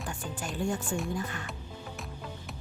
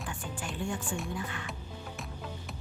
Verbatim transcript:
ตัดสินใจเลือกซื้อนะคะ